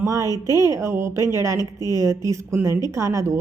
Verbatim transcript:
అమ్మ అయితే ఓపెన్ చేయడానికి తీ తీసుకుందండి కానీ అది